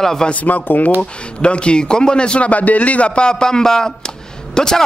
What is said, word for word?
l'avancement Congo. Donc, comme on est sur la délire, pas pamba. Tout ça